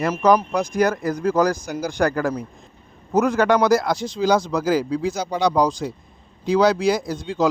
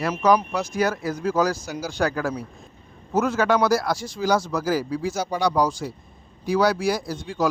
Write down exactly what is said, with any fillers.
M com first year S बी college संघर्ष academy. पुरुष गटामध्ये आशिष विलास भगरे बीबीचा पाडा भावसे T Y B A S B college.